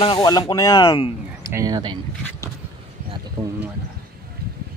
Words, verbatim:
Ako, alam ko na yan. Kaya natin. Natin kung ano.